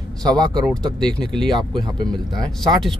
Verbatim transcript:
सवा करोड़ तक देखने के लिए आपको यहाँ पे मिलता है। साठ